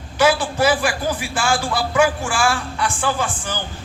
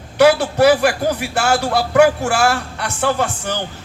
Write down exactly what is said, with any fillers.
Todo povo é convidado a procurar a salvação.